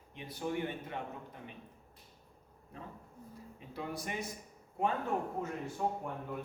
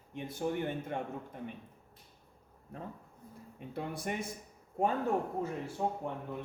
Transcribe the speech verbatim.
y el sodio entra abruptamente, ¿no? Entonces, ¿cuándo ocurre eso? Cuando